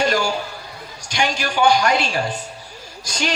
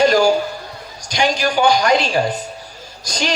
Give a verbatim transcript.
Hello, thank you for hiring us. She